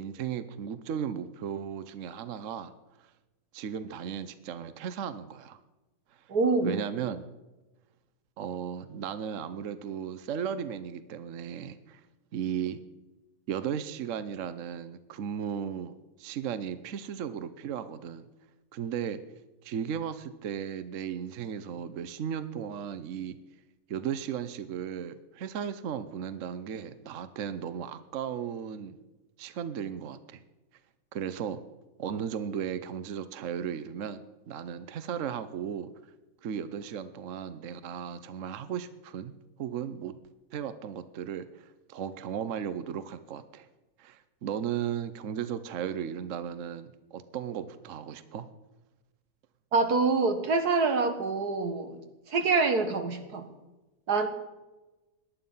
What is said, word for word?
인생의 궁극적인 목표 중에 하나가 지금 다니는 직장을 퇴사하는 거야. 오, 왜냐면 어, 나는 아무래도 샐러리맨이기 때문에 이 여덟 시간이라는 근무 시간이 필수적으로 필요하거든. 근데 길게 봤을 때 내 인생에서 몇십 년 동안 이 여덟 시간씩을 회사에서만 보낸다는 게 나한테는 너무 아까운 시간들인 것 같아. 그래서 어느 정도의 경제적 자유를 이루면 나는 퇴사를 하고 그 여덟 시간 동안 내가 정말 하고 싶은 혹은 못 해봤던 것들을 더 경험하려고 노력할 것 같아. 너는 경제적 자유를 이룬다면은 어떤 것부터 하고 싶어? 나도 퇴사를 하고 세계 여행을 가고 싶어. 난